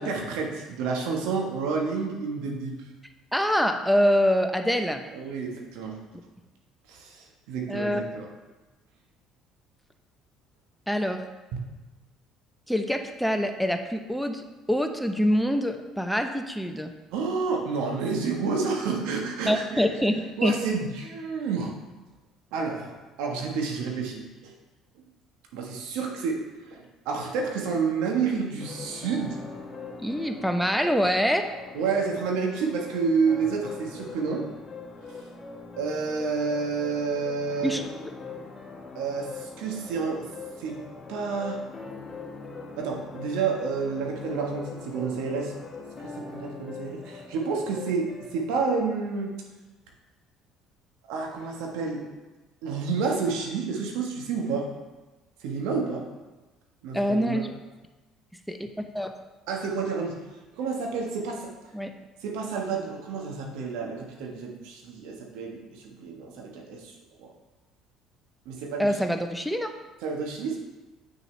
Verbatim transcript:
Interprète de la chanson Rolling in the Deep. Ah, euh, Adèle. Oui, exactement. Exactement, Euh, exactement. alors, quelle capitale est la plus haute, haute du monde par altitude? Oh non, mais c'est quoi ça? Oh, c'est dur. Alors, alors je réfléchis, je réfléchis. Bah, c'est sûr que c'est. Alors, peut-être que c'est en Amérique du Sud. Hi, pas mal, ouais. Ouais, c'est en Amérique du Sud parce que les autres, c'est sûr que non. Euh. euh, Est-ce que c'est un. C'est pas. Attends, déjà, euh, la capitale de l'Argentine, c'est Buenos Aires. Est-ce que c'est Buenos Aires? Je pense que c'est. C'est pas. euh, Ah, comment ça s'appelle? Lima, c'est au Chili. Est-ce que je pense que tu sais ou pas? C'est Lima ou pas? Non, c'est Euh, pas non, Lima. c'est Équateur. Ah, c'est quoi, Thérèse? Comment ça s'appelle? C'est pas ça. Ouais. C'est pas Salvador. Comment ça s'appelle là, la capitale déjà du Chili? Elle s'appelle. J'ai oublié. Non, c'est avec un S, je crois. Mais c'est pas le Euh, Chili. Salvador du Chili, non? Salvador du Chili?